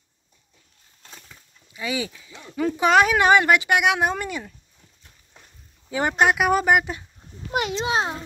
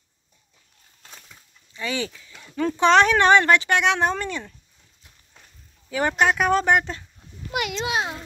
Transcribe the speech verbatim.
Aí, não corre não, ele vai te pegar não, menino. Eu vou ficar com a Roberta. Mãe, não.